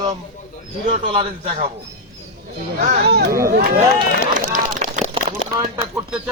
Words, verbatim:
Zero tolerance দেখাবো। হ্যাঁ, উন্নয়নটা করতে চাই।